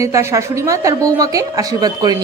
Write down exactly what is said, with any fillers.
তার শাশুড়ি মা তার বৌমাকে আশীর্বাদ করে